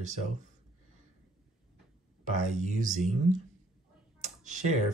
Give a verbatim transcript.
yourself by using share